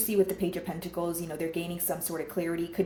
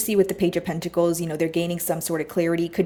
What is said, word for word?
see with the Page of Pentacles, you know, they're gaining some sort of clarity. Could